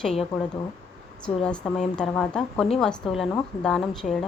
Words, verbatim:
చేయకూడదు. సూర్యాస్తమయం తర్వాత కొన్ని వస్తువులను దానం చేయడం